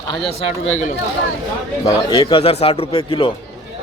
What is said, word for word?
हजार साठ रुपये किलो बघा, एक हजार साठ रुपये किलो.